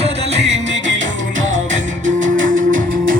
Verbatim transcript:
ಬರಲಿ ಮಿಗಿಲು ನಾವೆಂದು